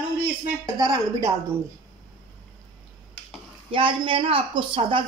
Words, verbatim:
डालूंगी, इसमें सादा रंग भी डाल दूंगी। ये आज मैं ना आपको सादा